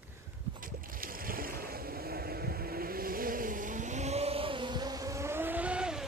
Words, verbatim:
(no speech)